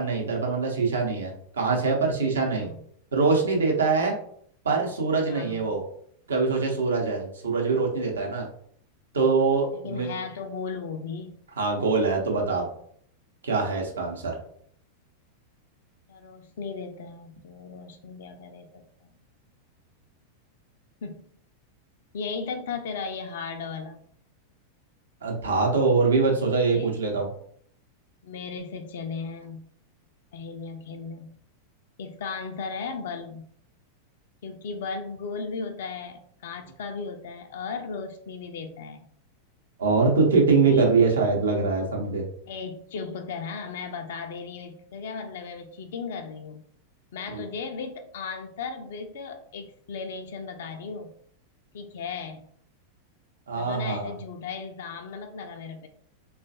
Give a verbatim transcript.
नहीं, दर्पण मतलब शीशा नहीं है, कांच है पर शीशा नहीं। रोशनी देता है पर सूरज नहीं है वो। कभी सोचे सूरज है, सूरज भी रोशनी देता है ना। तो लेकिन मैं, है तो गोल वो भी। हाँ गोल है, तो बता क्या है इसका आंसर। रोशनी देता है तो रोशनी क्या क्या दे सकता है? यही तक था तेरा ये हार्ड वाला? था तो और भी, बस सोचा ये पूछ लेता हूँ। मेरे से चले हैं पहेलियां खेलने। इसका आंसर है बल्ब। क्योंकि बल्ब गोल भी होता है, कांच का भी होता है और रोशनी भी देता है। और तू चीटिंग भी कर रही है शायद, लग रहा है समझे। ए चुप कर, हाँ मैं बता दे रही हूँ, इसका क्या मतलब है मैं चीटिंग कर रही हूँ? मैं तुझे विथ आंसर विथ एक्सप्लेनेशन बता रही हूँ, ठीक है? तो ना हाँ ऐसे झूठा इल्जाम ना मत लगा मेरे पे।